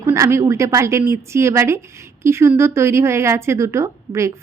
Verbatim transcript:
এখন আমি উল্টে পাল্টে নিচ্ছি। এবারে কি সুন্দর তৈরি হয়ে গেছে দুটো ব্রেকফাস্ট।